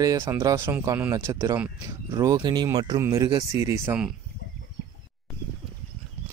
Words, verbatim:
இன்றைய சந்திராஷ்டிரம் காணும் நட்சத்திரம் ரோகிணி மற்றும் மிருகசீரிசம்.